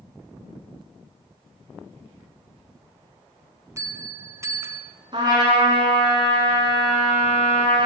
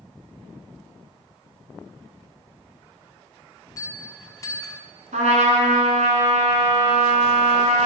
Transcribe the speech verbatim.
(no speech)